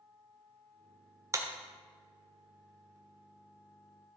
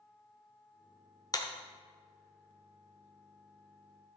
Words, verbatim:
(no speech)